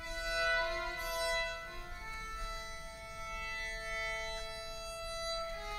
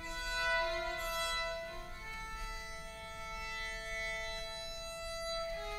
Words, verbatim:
(no speech)